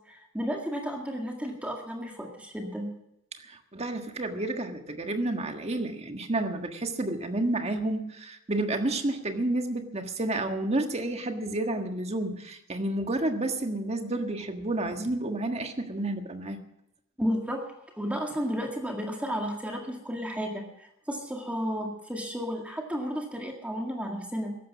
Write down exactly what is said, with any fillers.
دلوقتي بقيت أقدّر الناس اللي بتقف جنبي في وقت الشدة. وده على فكرة بيرجع لتجاربنا مع العيلة، يعني إحنا لمّا بنحس بالأمان معاهم بنبقى مش محتاجين نثبت نفسنا أو نرضي أي حد زيادة عن اللزوم، يعني مجرد بس إن الناس دول بيحبونا وعايزين يبقوا معانا إحنا كمان هنبقى معاهم. بالضبط، وده أصلًا دلوقتي بقى بيأثّر على اختياراتنا في كل حاجة، في الصحاب، في الشغل، حتى برضه في طريقة تعاملنا مع نفسنا.